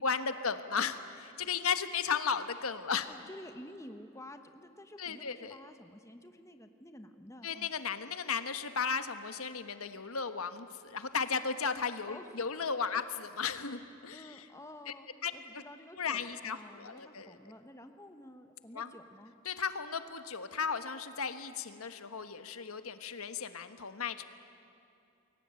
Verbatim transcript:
不安的梗吗？这个应该是非常老的梗了。就这个与你无关，但是对对对，巴拉小魔仙就是那个那个男的。对，那个男的，那个男的是巴拉小魔仙里面的游乐王子，然后大家都叫他游游乐娃子嘛。嗯哦，对对，他也是突然一下红了，对红了。那然后呢？红不久吗？对，他红的不久，他好像是在疫情的时候也是有点吃人血馒头卖